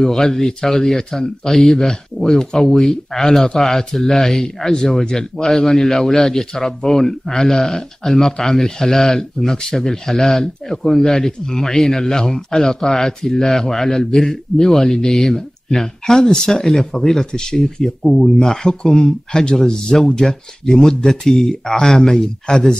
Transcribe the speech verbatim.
يغذي تغذية طيبة ويقوي على طاعة الله عز وجل. وأيضا الأولاد يتربون على المطعم الحلال والمكسب الحلال، يكون ذلك معينا لهم على طاعة الله وعلى البر بوالديهما. نعم. هذا السائل يا فضيلة الشيخ يقول: ما حكم هجر الزوجة لمدة عامين؟ هذا